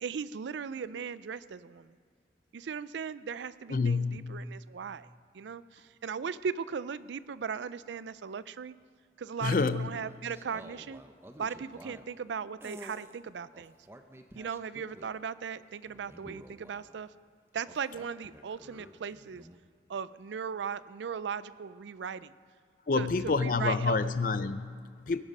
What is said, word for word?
And he's literally a man dressed as a woman. You see what I'm saying? There has to be things Mm. deeper in this why, you know? And I wish people could look deeper, but I understand that's a luxury because a lot of people don't have Oh, metacognition. while A lot others of people can't think admire, about what they how they think about a things. fart may You know, pass have you ever thought quickly, about that? Thinking about the way you think about stuff? meanwhile, That's a like one of fart the can ultimate burn. places of neuro- neurological rewriting Well, to, to people have a rewrite hard health. time. People